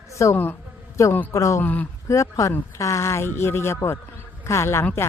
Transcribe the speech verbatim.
ส่งจงกรมเพื่อผ่อนคลายอิริยาบถค่ะหลังจาก